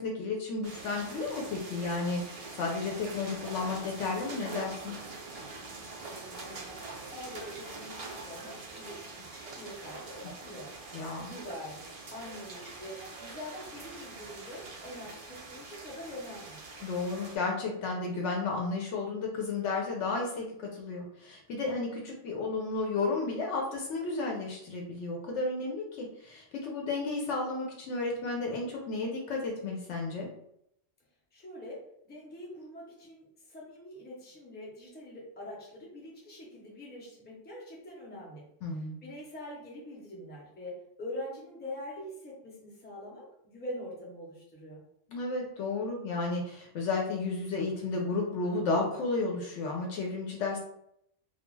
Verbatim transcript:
iletişim güçlendiriyor mu peki? Yani sadece teknoloji kullanmak yeterli mi? Ne dersin? Ya. Doğru. Gerçekten de güven ve anlayış olduğunda kızım derse daha istekli katılıyor. Bir de hani küçük bir olumlu yorum bile haftasını güzelleştirebiliyor. O kadar önemli ki. Peki bu dengeyi sağlamak için öğretmenler en çok neye dikkat etmeli sence? Şöyle, dengeyi kurmak için samimi iletişimle dijital ili- araçları bilinçli şekilde birleştirmek gerçekten önemli. Hımm. Bireysel geri bildirimler ve öğrencinin değerli hissetmesini sağlamak güven ortamı oluşturuyor. Evet, doğru. Yani özellikle yüz yüze eğitimde grup ruhu daha kolay oluşuyor ama çevrimiçi ders